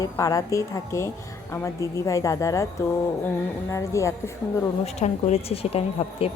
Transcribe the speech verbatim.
পাড়াতেই থাকে আমার দিদিভাই দাদারা, তো ওনারা যে এত সুন্দর অনুষ্ঠান করেছে সেটা আমি ভাবতে